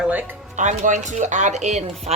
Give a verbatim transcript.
garlic. I'm going to add in five